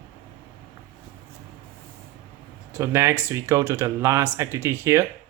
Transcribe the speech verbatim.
So next we go to the last activity here.